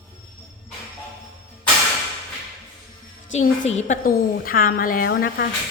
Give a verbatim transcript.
จริงสีประตูทามาแล้วนะคะ